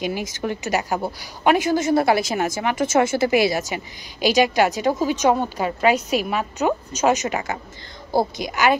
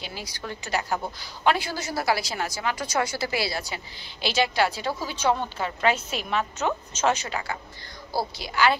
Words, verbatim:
Next গুলো একটু দেখাবো, অনেক সুন্দর সুন্দর কালেকশন আছে, মাত্র ছয়শোতে পেয়ে যাচ্ছেন। এইটা একটা আছে, এটাও খুবই চমৎকার, প্রাইস সেম, মাত্র ছয়শো টাকা। ওকে, আর